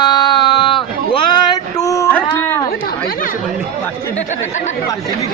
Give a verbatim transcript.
one two